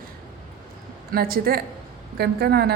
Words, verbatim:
నచ్చితే కనుక నా